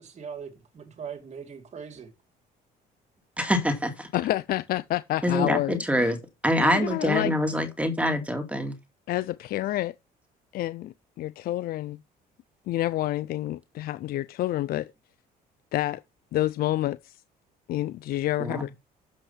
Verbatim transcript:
See how they tried making crazy. Isn't that the Howard. truth? I, I looked Yeah, at it and like I was like, thank God it's open. as a parent and your children, you never want anything to happen to your children, but that those moments, you, did you ever have Yeah. your